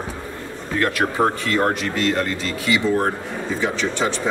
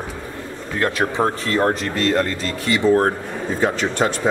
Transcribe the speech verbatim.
You got your per key R G B L E D keyboard. You've got your touchpad.